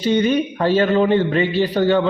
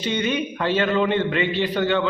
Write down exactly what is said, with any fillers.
ఇది హయ్యర్ లోని బ్రేక్ చేస్తుంది కాబట్టి